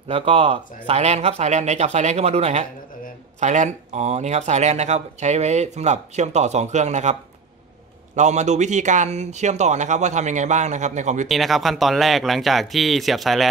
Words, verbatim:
แล้วก็สายแลนครับสายแลนไหนจับสายแลนขึ้นมาดูหน่อยฮะสายแลนอ๋อนี่ครับสายแลนนะครับใช้ไว้สำหรับเชื่อมต่อสองเครื่องนะครับเรามาดูวิธีการเชื่อมต่อนะครับว่าทำยังไงบ้างนะครับในคอมพิวเตอร์นี้นะครับขั้นตอนแรกหลังจากที่เสียบสายแลน